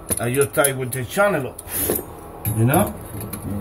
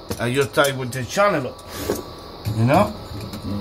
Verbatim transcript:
I just started with the channel, you know?